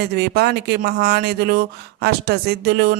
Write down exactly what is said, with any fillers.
ద్వీపానికి మహానిధులు, అష్టసిద్ధులు,